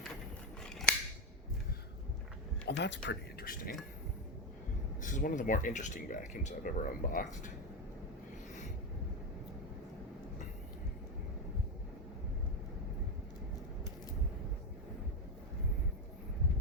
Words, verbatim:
Well, that's pretty interesting. This is one of the more interesting vacuums I've ever unboxed.